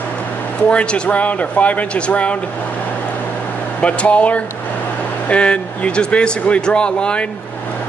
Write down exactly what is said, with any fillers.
four inches round or five inches round, but taller. And you just basically draw a line